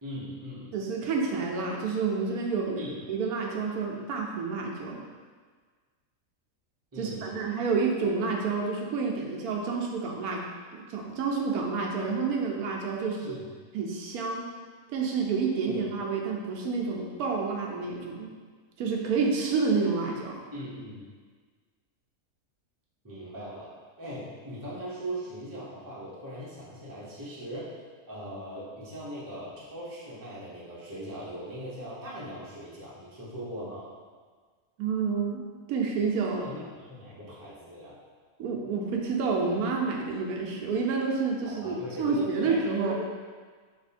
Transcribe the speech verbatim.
只是看起来辣，就是我们这边有一一个辣椒叫大红辣椒。就是反正还有一种辣椒，就是贵一点的叫樟树港辣樟樟树港辣椒，然后那个辣椒就是很香，但是有一点点辣味，但不是那种爆辣的那种，就是可以吃的那种辣椒。嗯，对，水饺我我不知道，我妈买的一般是，我一般都是就是上学的时候